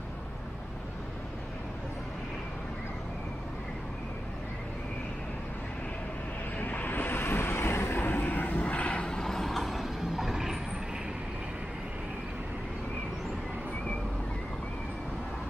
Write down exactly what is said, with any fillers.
(no speech)